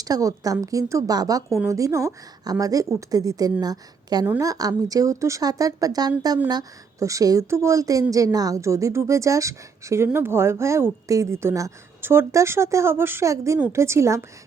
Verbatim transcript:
চেষ্টা করতাম, কিন্তু বাবা কোনোদিনও আমাদের উঠতে দিতেন না। কেননা আমি যেহেতু সাঁতার জানতাম না, তো সেহেতু বলতেন যে না, যদি ডুবে যাস, সেজন্য ভয় ভয় উঠতেই দিত না। ছোটদার সাথে অবশ্য একদিন উঠেছিলাম,